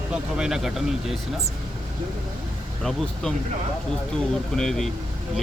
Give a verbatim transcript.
ఘటనలు చేసిన ప్రభుత్వం చూస్తూ ఊరుకునేది